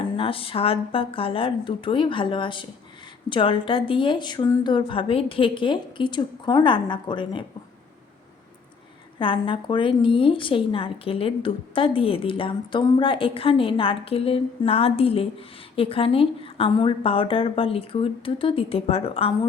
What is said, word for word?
রান্নার স্বাদ বা কালার দুটোই ভালো আসে। জলটা দিয়ে সুন্দরভাবে ঢেকে কিছুক্ষণ রান্না করে নেব। রান্না করে নিয়ে সেই নারকেলের দুধটা দিয়ে দিলাম। তোমরা এখানে নারকেলের না দিলে এখানে আমুল পাউডার বা লিকুইড দুধও দিতে পারো। আমুল